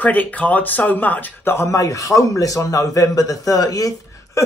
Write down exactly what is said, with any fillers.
credit card so much that I'm made homeless on November the thirtieth.